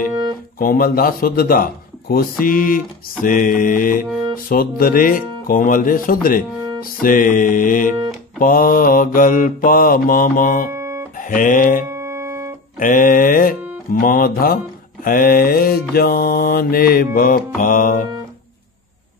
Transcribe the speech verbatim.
कोमल दा सुध दा कोसी से सुधरे कोमल रे सुधरे से पागल पा मामा है ए माधा ए जाने बफा